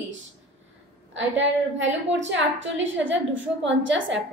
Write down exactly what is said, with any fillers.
এটার ভ্যালু পড়ছে আটচল্লিশ হাজার দুশো পঞ্চাশ।